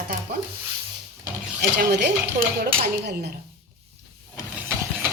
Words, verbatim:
आता आपण याच्यामध्ये थोडं थोडं पाणी घालणार आहोत.